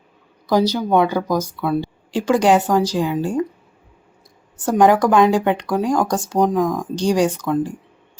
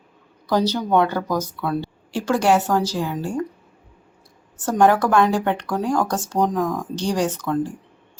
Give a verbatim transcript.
కొంచెం వాటర్ పోసుకోండి. ఇప్పుడు గ్యాస్ ఆన్ చేయండి. సో మరొక బాండీ పెట్టుకొని ఒక స్పూన్ గీ వేసుకోండి.